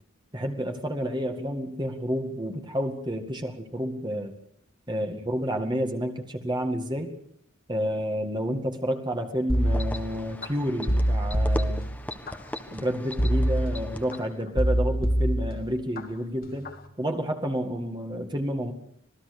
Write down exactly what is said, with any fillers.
تحب اتفرج على اي افلام فيها حروب وبتحاول ت- تشرح الحروب، آه، آه، الحروب العالميه زمان كانت شكلها عامل ازاي. آه، لو انت اتفرجت على فيلم آه، فيوري بتاع آه، براد بيت فيه ده، اللي هو بتاع الدبابه ده، برضه فيلم امريكي جميل جدا. وبرضه حتى م... م... فيلم م...